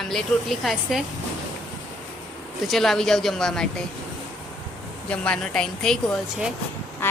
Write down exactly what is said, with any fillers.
Omelette રોટલી ખાશે તો ચલો આવી જાઓ જમવા માટે. જમવાનો ટાઈમ થઈ ગયો છે.